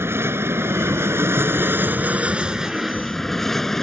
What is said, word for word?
(no speech)